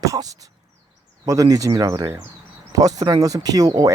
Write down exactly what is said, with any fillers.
포스트 모더니즘이라 그래요. 포스트라는 것은 P O